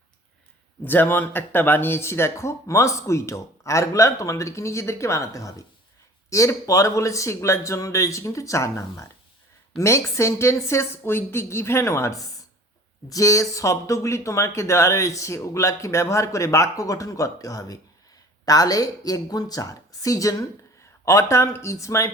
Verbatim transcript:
যেমন একটা বানিয়েছি দেখো মসকুইটো, আরগুলা তোমাদেরকে নিজেদেরকে বানাতে হবে। এরপর বলেছি এগুলার জন্য রয়েছে কিন্তু চার number, make sentences with the given words, যে শব্দগুলি তোমাকে দেওয়া রয়েছে ওগুলাকে ব্যবহার করে বাক্য গঠন করতে হবে। তাহলে এক গুণ চার, সিজন, অটাম ইজ মাই